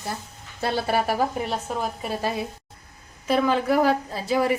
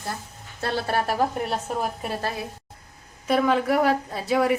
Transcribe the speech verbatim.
चला तर आता भाकरीला सुरुवात करत आहे. तर मला गव्हात ज्वारी